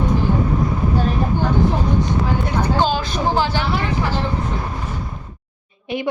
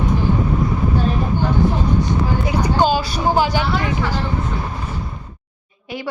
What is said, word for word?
Cosmo বাজার। এইবার